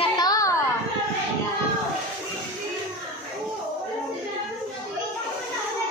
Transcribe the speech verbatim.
Ito.